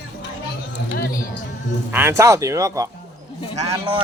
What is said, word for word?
อ่านเศร้าติไม่ว่าเกาะห้าร้อย